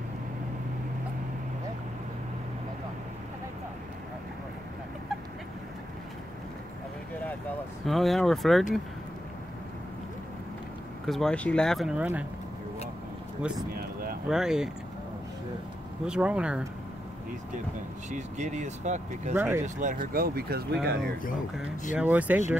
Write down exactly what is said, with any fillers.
Oh yeah, we're flirting. Cause why is she laughing and running? You're welcome. What's me out of that one. Right? Oh shit. What's wrong with her? He's different. She's giddy as fuck because right. I just let her go because we oh, got here. Okay. Yeah, well, it saved her.